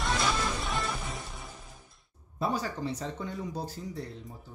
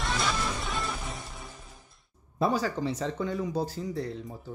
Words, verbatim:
Vamos a comenzar con el unboxing del motor